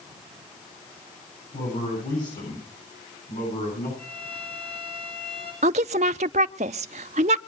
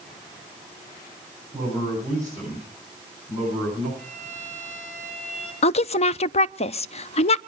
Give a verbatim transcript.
Lover of wisdom. Lover of milk. I'll get some after breakfast. I'm not